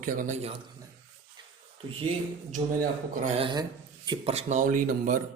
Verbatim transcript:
क्या करना है, याद करना है। तो ये जो मैंने आपको कराया है, ये प्रश्नावली नंबर